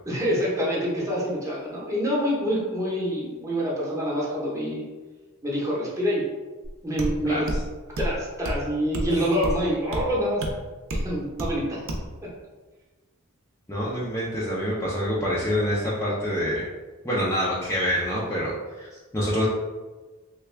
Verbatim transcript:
Exactamente, que estaba así mi chavala, ¿no? Y no, muy, muy, muy, muy buena persona, nada más cuando vi, me dijo, respira y me, me Tras. tras, tras, y, y el dolor, ¿no? Y oh, nada más, no me gritó. No, no inventes, a mí me pasó algo parecido en esta parte de, bueno, nada que ver, ¿no? Pero nosotros